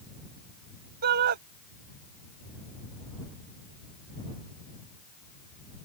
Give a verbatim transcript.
Philip!